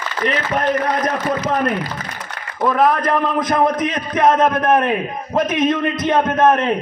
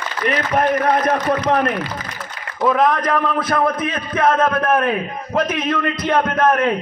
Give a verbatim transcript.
ए भाई राजा कुर्बानी और राजा मांगुशा वती इत्यादा बेदारे वती यूनिटिया बेदारे